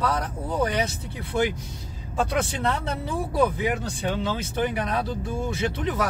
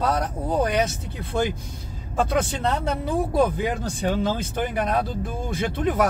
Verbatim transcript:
para o Oeste, que foi patrocinada no governo, se eu não estou enganado, do Getúlio Vargas.